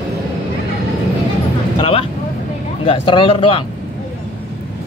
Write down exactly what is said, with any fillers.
Kenapa? Enggak, stroller doang.